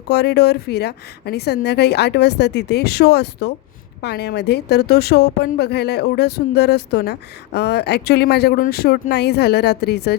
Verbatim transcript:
Corridor फिरा आणि संध्याकाळी आठ वाजता तिथे शो असतो पाण्यामध्ये, तर तो शो पण बघायला एवढा सुंदर असतो ना. ॲक्च्युली माझ्याकडून शूट नाही झालं रात्रीचं,